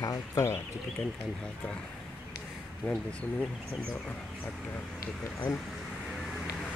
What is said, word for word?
halte, dibikinkan halte. Dan di sini untuk ada P T N